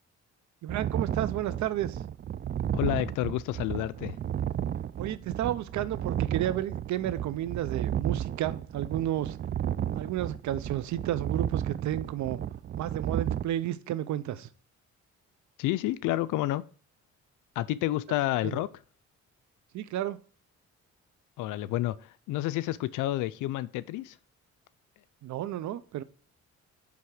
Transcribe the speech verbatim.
Gibran, ¿cómo estás? Buenas tardes. Hola Héctor, gusto saludarte. Oye, te estaba buscando porque quería ver qué me recomiendas de música, algunos, algunas cancioncitas o grupos que estén como más de moda en tu playlist. ¿Qué me cuentas? Sí, sí, claro, cómo no. ¿A ti te gusta el rock? Sí, claro. Órale, bueno, no sé si has escuchado de Human Tetris. No, no, no, pero